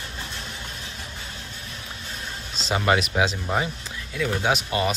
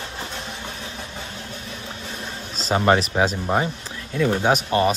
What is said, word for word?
Somebody's passing by. Anyway, that's awesome.